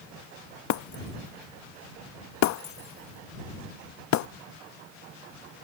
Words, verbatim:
(no speech)